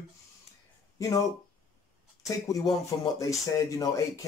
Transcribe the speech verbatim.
you know, take what you want from what they said. You know, eight K